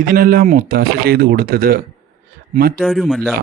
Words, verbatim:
ഇതിനെല്ലാം ഒത്താശ ചെയ്തു കൊടുത്തത് മറ്റാരുമല്ല